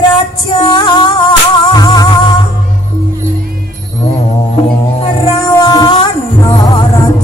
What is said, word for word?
raja